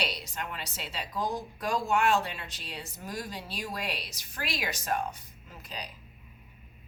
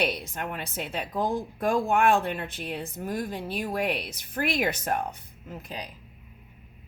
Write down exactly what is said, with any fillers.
I want to say that go, go wild energy is move in new ways. Free yourself. Okay.